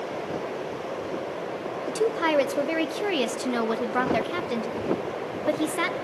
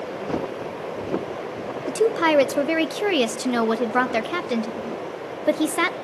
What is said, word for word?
The two pirates were very curious to know what had brought their captain to them, but he sat